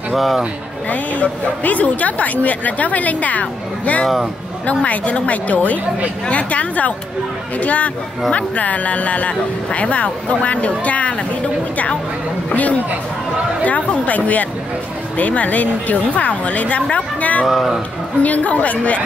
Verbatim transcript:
Vâng. Đấy. Ví dụ chó toại nguyện là chó phải lãnh đạo nhá. Vâng. Lông mày cho lông mày chối nha, trán rộng, thấy chưa? Vâng. Mắt là là là là phải vào công an điều tra là mới đúng với cháu. Nhưng cháu không toại nguyện để mà lên trưởng phòng rồi lên giám đốc nhá. Vâng. Nhưng không toại nguyện